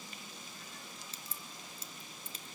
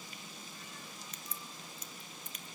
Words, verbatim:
(no speech)